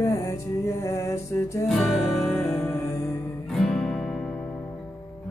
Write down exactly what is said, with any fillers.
Back to yesterday.